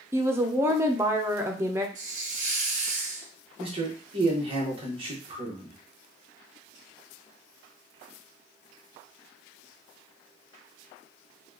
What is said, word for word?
He was a warm admirer of the American... Mister Ian Hamilton should prune.